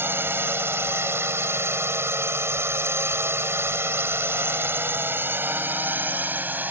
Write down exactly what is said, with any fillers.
(no speech)